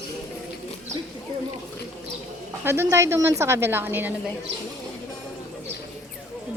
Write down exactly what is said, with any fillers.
Ah, doon tayo duman sa kabila kanina, ano ba?